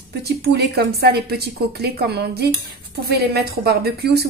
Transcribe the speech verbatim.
petits poulets comme ça, les petits coquelets comme on dit. Vous pouvez les mettre au barbecue.